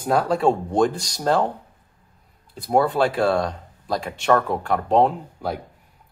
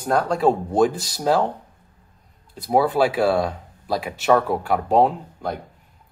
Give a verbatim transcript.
It's not like a wood smell. It's more of like a like a charcoal, carbon, like